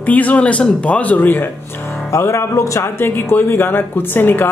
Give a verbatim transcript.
तीसवां lesson बहुत जरूरी है। अगर आप लोग चाहते हैं कि कोई भी गाना खुद से निकाल